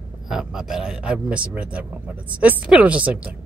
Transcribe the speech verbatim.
Uh, my bad, I, I misread that wrong, but it's, it's pretty much the same thing.